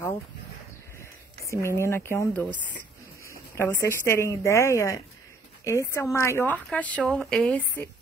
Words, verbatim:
Esse menino aqui é um doce. Pra vocês terem ideia, esse é o maior cachorro, esse